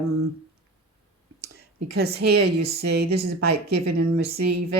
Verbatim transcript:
Um, because here you see, this is about giving and receiving.